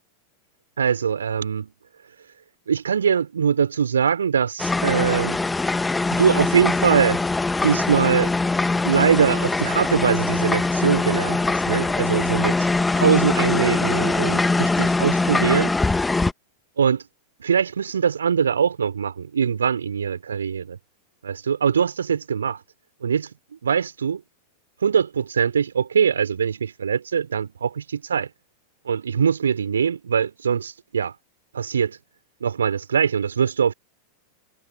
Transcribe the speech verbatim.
Also, ähm, ich kann dir nur dazu sagen, dass, äh, du auf jeden Fall diesmal leider auf die Art und Weise, wie du das erzählt hast, also und vielleicht müssen das andere auch noch machen, irgendwann in ihrer Karriere, weißt du? Aber du hast das jetzt gemacht und jetzt weißt du hundertprozentig, okay, also wenn ich mich verletze, dann brauche ich die Zeit und ich muss mir die nehmen, weil sonst, ja, passiert noch mal das Gleiche und das wirst du auf